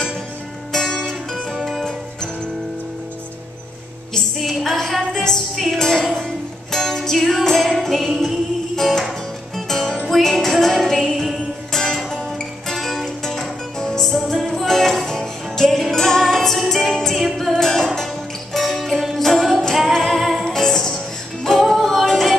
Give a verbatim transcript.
You see, I have this feeling that you and me, we could be something worth getting right so dig deeper in love.